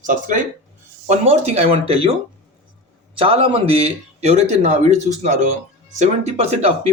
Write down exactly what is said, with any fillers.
Subscribe. One more thing I want tell you, చాలామంది ఎవరైతే నా వీడియో చూస్తున్నారో సెవెంటీ పర్సెంట్ ఆఫ్